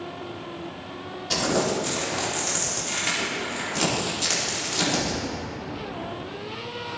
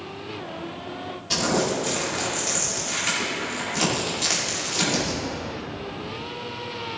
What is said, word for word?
(no speech)